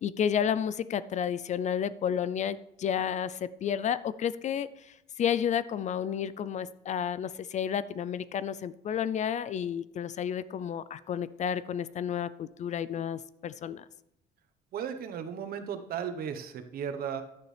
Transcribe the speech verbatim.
y que ya la música tradicional de Polonia ya se pierda, o crees que sí ayuda como a unir como es a no sé si hay latinoamericanos en Polonia y que los ayude como a conectar con esta nueva cultura y nuevas personas? Puede que en algún momento tal vez se pierda